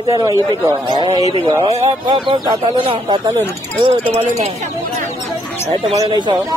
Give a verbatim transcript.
Pero itik ko. Ay, itik ko. Ay, up, up, up. Tatalon na, tatalon. Eh, tumalon na. Ay, tumalon na isa.